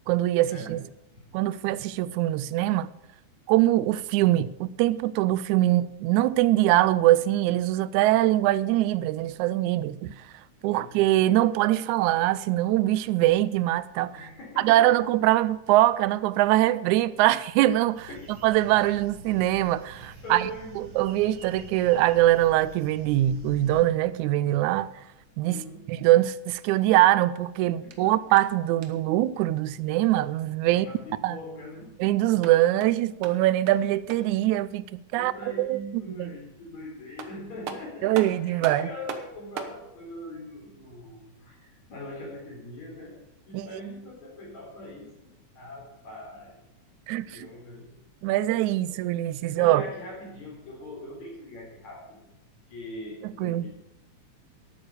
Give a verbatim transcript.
quando ia assistir, esse- quando fui assistir o filme no cinema, como o filme, o tempo todo o filme não tem diálogo assim, eles usam até a linguagem de Libras, eles fazem Libras, porque não pode falar, senão o bicho vem, te mata e tal. A galera não comprava pipoca, não comprava refri para não, não fazer barulho no cinema. Aí eu eu vi a história que a galera lá que vende, os donos, né, que vende lá, disse, os donos disse que odiaram, porque boa parte do, do lucro do cinema vem, vem dos lanches, pô, não é nem da bilheteria. Eu fiquei, caramba, eu ri demais. E- mas é isso, Ulisses, ó, tranquilo.